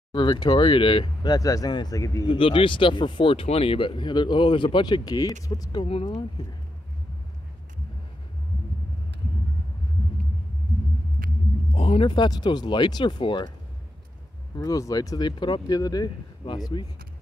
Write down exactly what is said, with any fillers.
for Victoria Day. Well, that's what I was thinking. It's like it'd be. They'll do stuff for four twenty, but yeah, oh, there's a bunch of gates. What's going on here? Oh, I wonder if that's what those lights are for. Remember those lights that they put up the other day, last yeah. week?